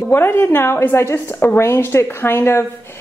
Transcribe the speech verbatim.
What I did now is I just arranged it kind of